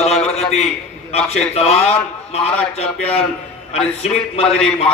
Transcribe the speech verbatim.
अक्षय Chavan Maharaj champion आणि स्मित मर्गरी